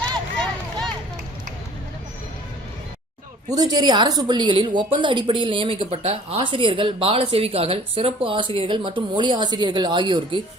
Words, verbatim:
புதுச்சேரி அரசு பள்ளிகளில் ஒப்பந்த அடிப்படையில் நியமிக்கப்பட்ட ஆசிரியர்கள், பால சேவிக்காக்கள், சிறப்பு ஆசிரியர்கள் மற்றும் மொழி ஆசிரியர்கள் ஆகியோருக்கு